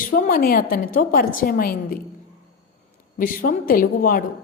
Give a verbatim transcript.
విశ్వం అనే అతనితో పరిచయం అయింది. విశ్వం తెలుగువాడు.